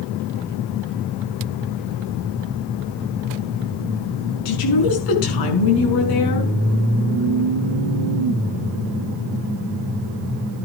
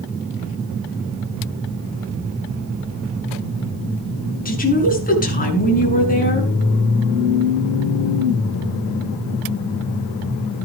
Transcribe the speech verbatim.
Did you notice the time when you were there?